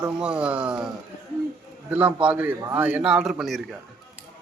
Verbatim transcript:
ரொம்ப இதெல்லாம் பார்க்குறீங்களா? என்ன ஆர்டர் பண்ணியிருக்க?